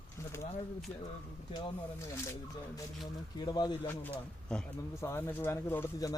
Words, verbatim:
പിന്നെ പ്രധാനമായിട്ട് പ്രത്യേകത എന്ന് പറയുന്നത് ഇതിന്റെ മരുന്നൊന്നും കീടബാധ ഇല്ല എന്നുള്ളതാണ്. കാരണം നമുക്ക് സാധാരണ ഇപ്പോൾ വേനൽക്ക് തോട്ടത്തിൽ ചെന്നാൽ